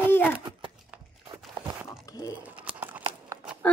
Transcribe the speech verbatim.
Iya. Oke.